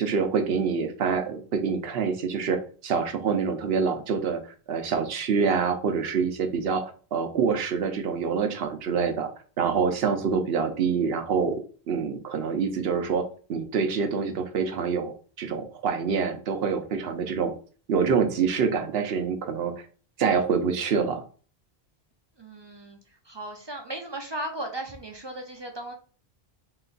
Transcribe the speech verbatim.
就是会给你发，会给你看一些就是小时候那种特别老旧的呃小区呀，或者是一些比较呃过时的这种游乐场之类的，然后像素都比较低，然后嗯，可能意思就是说你对这些东西都非常有这种怀念，都会有非常的这种有这种即视感，但是你可能再也回不去了。嗯，好像没怎么刷过，但是你说的这些东